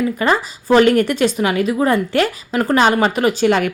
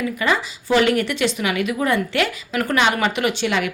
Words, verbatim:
ఇక్కడ ఫోల్డింగ్ అయితే చేస్తున్నాను. ఇది కూడా అంతే, మనకు నాలుగు మడతలు వచ్చేలాగే